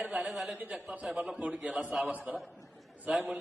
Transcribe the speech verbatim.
झालं झालं की जगताप साहेबांना फोन केला सहा वाजता साहेब